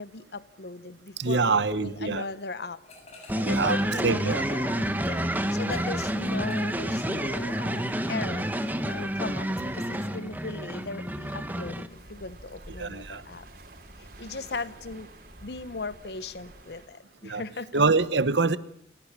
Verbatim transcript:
Be uploaded before Yeah, I, opening yeah, another app. yeah, same here. So that there should be no issue or error come up because it's gonna delay the upload if you're going to open Yeah, another yeah, app. You just have to be more patient with yeah. it. Because, yeah, because